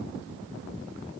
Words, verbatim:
(no speech)